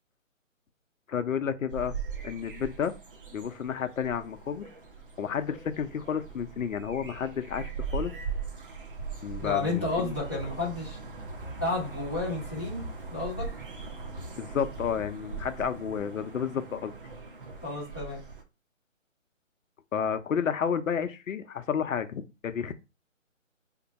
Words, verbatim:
فبيقول لك ايه بقى، ان البيت ده بيبص الناحيه التانيه على المقابر، ومحدش ساكن فيه خالص من سنين، يعني هو محدش عاش فيه خالص بقى يعني انت من من قصدك ان محدش قعد جواه من سنين، ده قصدك؟ بالظبط اه، يعني محدش قاعد جواه، ده ده بالظبط قصدي. خلاص تمام. فكل اللي حاول بقى يعيش فيه حصل له حاجه، يا بيخ